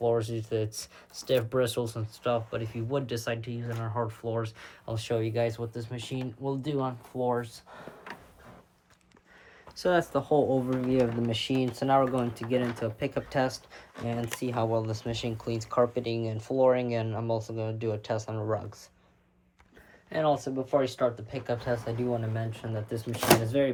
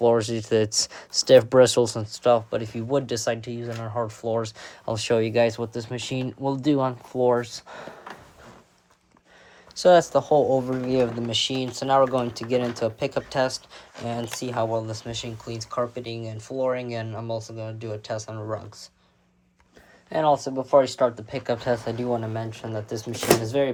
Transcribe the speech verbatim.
floors due to its stiff bristles and stuff. But if you would decide to use it on hard floors, I'll show you guys what this machine will do on floors. So that's the whole overview of the machine. So now we're going to get into a pickup test and see how well this machine cleans carpeting and flooring, and I'm also going to do a test on the rugs. And also, before I start the pickup test, I do want to mention that this machine is very